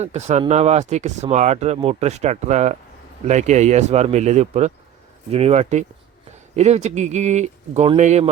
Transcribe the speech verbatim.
ਕਿਸਾਨਾਂ ਵਾਸਤੇ ਇੱਕ ਸਮਾਰਟ ਮੋਟਰ ਸਟਾਰਟਰ ਲੈ ਕੇ ਆਈ ਹੈ ਇਸ ਵਾਰ ਮੇਲੇ ਦੇ ਉੱਪਰ ਯੂਨੀਵਰਸਿਟੀ। ਇਹਦੇ ਵਿੱਚ ਕੀ ਕੀ ਗੁਣ ਨੇਗੇ